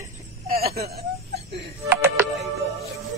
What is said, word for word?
Oh my God.